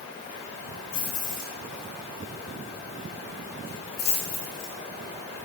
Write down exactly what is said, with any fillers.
(no speech)